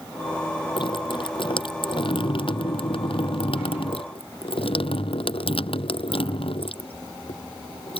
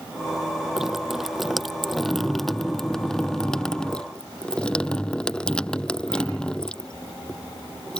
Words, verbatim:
(no speech)